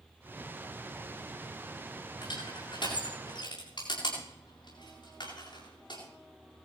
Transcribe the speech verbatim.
(no speech)